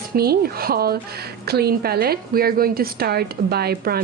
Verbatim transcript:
Me Haul Clean Palette. We are going to start by priming